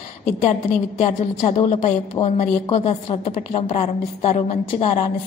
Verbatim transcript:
విద్యార్థిని విద్యార్థులు చదువులపై మరి ఎక్కువగా శ్రద్ధ పెట్టడం ప్రారంభిస్తారు, మంచిగా రాణిస్తారు.